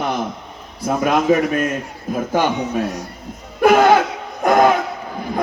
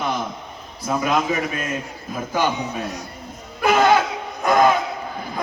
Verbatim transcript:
सम्रांगण में भरता हूं मैं।